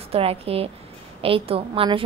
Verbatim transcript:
সুস্থ রাখে। এই তো মানুষ